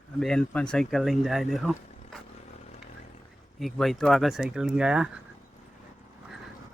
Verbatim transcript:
બેન પણ સાયકલ લઈને જાય દેખો. એક ભાઈ તો આગળ સાયકલ લઈને ગયા.